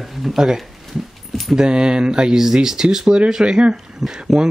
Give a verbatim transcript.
Okay, then I use these two splitters right here. One